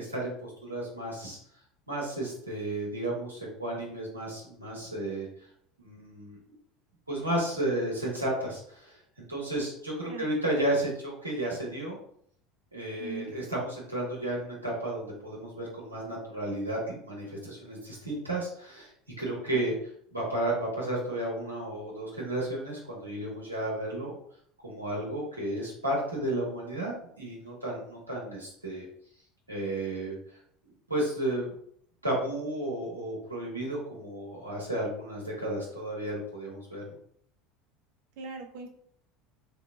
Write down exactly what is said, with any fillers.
estar en posturas más más, este, digamos, ecuánimes, más más, eh, mm, pues, más, eh, sensatas. Entonces, yo creo que Claro. ahorita ya ese choque ya se dio, eh, Mm. estamos entrando ya en una etapa donde podemos ver con más naturalidad manifestaciones distintas, y creo que va pa va a pasar todavía una o dos generaciones cuando lleguemos ya a verlo como algo que es parte de la humanidad y no tan no tan, este, eh, pues, eh, tabú o o prohibido como hace algunas décadas todavía lo podíamos ver, ¿no? Claro, coi